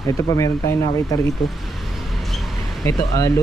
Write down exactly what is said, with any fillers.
Ito pa, meron tayong nakita rito. Ito aloe.